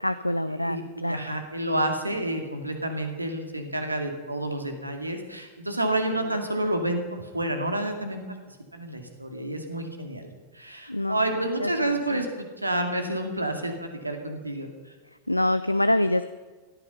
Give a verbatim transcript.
Y y ajá, él lo hace, eh, completamente, él se encarga de todos los detalles. Entonces, ahora ya no tan solo lo ven por fuera, ¿no? Ahora también participan en la historia y es muy genial. Ay, pues muchas gracias por escucharme, ha sido un placer platicar contigo. No, qué maravillas.